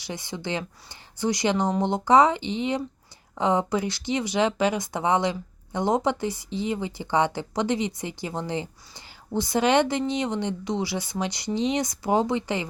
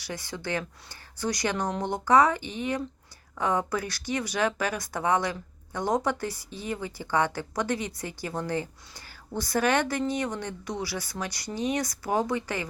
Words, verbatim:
сюди згущеного молока, і пиріжки вже переставали лопатись і витікати. Подивіться, які вони усередині, вони дуже смачні, спробуйте і ви